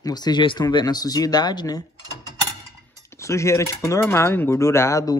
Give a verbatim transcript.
Vocês já estão vendo a sujidade, né? Sujeira tipo normal, engordurado.